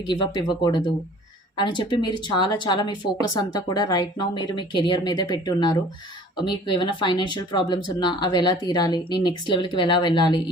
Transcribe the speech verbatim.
Give up ఇవ్వకూడదు అని చెప్పి మీరు చాలా చాలా మీ ఫోకస్ అంతా కూడా రైట్ నౌ మీరు మీ కెరియర్ మీదే పెట్టున్నారు. మీకు ఏమైనా ఫైనాన్షియల్ ప్రాబ్లమ్స్ ఉన్నా అవి ఎలా తీరాలి, నేను నెక్స్ట్ లెవెల్కి ఎలా వెళ్ళాలి,